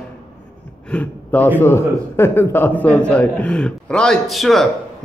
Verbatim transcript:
Daarso. Daarso is hy. Right, so